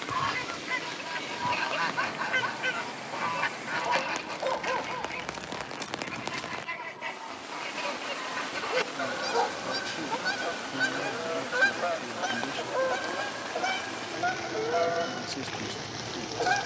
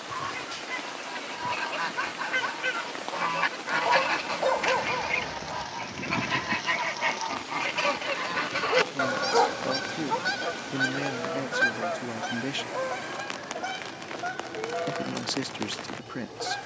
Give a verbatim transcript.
Ancestors to the prince.